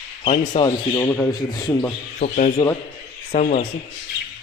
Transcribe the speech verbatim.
Hangisi abisiydi onu karıştırdı şimdi bak. Çok benziyorlar. Sen varsın.